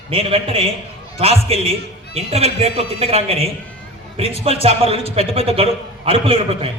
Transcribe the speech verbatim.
నేను వెంటనే క్లాస్కి వెళ్ళి ఇంటర్వెల్ బ్రేక్లో కిందకి రాగానే ప్రిన్సిపల్ ఛాంబర్లో నుంచి పెద్ద పెద్ద గడు అరుపులు వినపడతాయి.